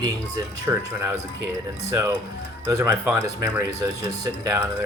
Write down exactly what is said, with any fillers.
meetings in church when I was a kid, and so those are my fondest memories. I was just sitting down and